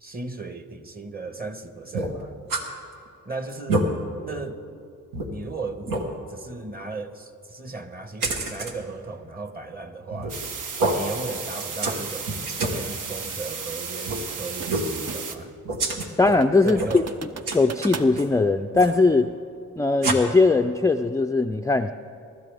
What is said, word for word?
薪水底薪的三十 percent 嘛，那就是那你如果只是拿了，只是想拿薪水拿一个合同，然后摆烂的话，你永远达不到这个员工的合约合约，当然这是有企图心的人，但是呢，有些人确实就是你看。